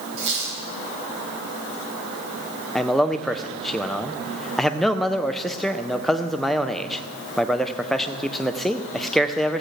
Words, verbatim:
I am a lonely person, she went on. I have no mother or sister and no cousins of my own age. My brother's profession keeps him at sea. I scarcely ever